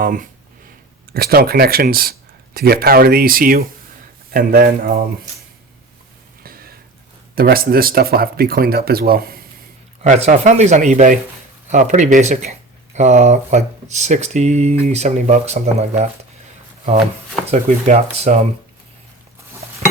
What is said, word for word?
um, external connections to get power to the E C U, and then um, the rest of this stuff will have to be cleaned up as well. Alright, so I found these on eBay, uh, pretty basic, uh, like sixty, seventy bucks, something like that. Um, looks like we've got some